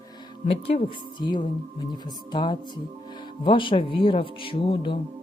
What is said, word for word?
миттєвих зцілень, маніфестацій, ваша віра в чудо,